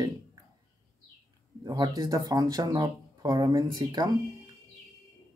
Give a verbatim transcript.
What is the function of foramen cecum?